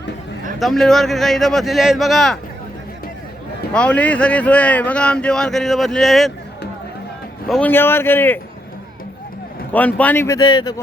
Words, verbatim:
दमलेले वारकरी काही इथं बसलेले आहेत बघा. माऊली सगळी सोय आहे बघा. आमचे वारकरी इथं बसलेले आहेत. बघून घ्या वारकरी. कोण पाणी पिते तर